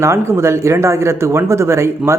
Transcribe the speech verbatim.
நான்கு முதல் இரண்டாயிரத்து ஒன்பது வரை